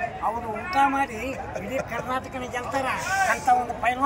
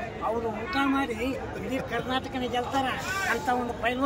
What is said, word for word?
ಅವರು ಊಟ ಮಾಡಿ ಇಡೀ ಕರ್ನಾಟಕನ ಗೆಲ್ತಾರ ಅಂತ ಒಂದು ಪೈಲ್ವಾನ್